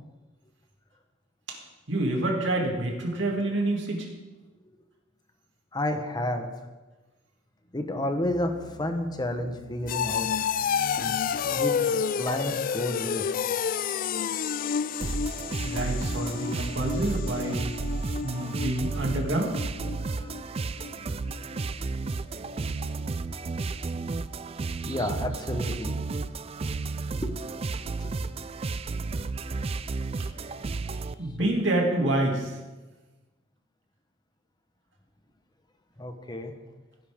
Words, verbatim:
You ever tried metro travel in a new city? I have. It always a fun challenge figuring out which lines go where. Like solving a puzzle while being underground? Yeah, absolutely. Been there twice. Okay.